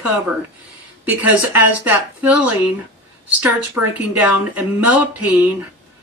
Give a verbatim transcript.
covered. Because as that filling starts breaking down and melting,